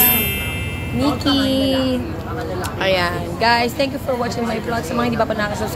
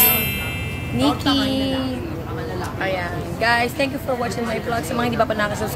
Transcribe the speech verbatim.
Nikki. Ayan. Guys, thank you for watching my vlog. Sa mga hindi pa pa nakasubscribe.